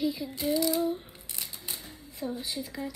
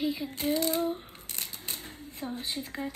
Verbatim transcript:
he can do. So she's got